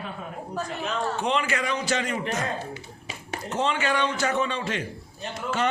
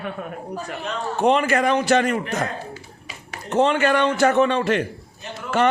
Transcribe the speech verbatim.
कौन कह रहा ऊंचा नहीं उठता? कौन कह रहा ऊंचा को ना उठे?